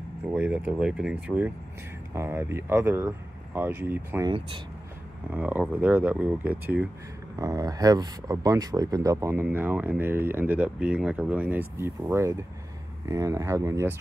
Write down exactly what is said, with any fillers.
the way that they're ripening through. Uh, the other Aji plant uh, over there that we will get to uh, have a bunch ripened up on them now, and they ended up being like a really nice deep red. And I had one yesterday.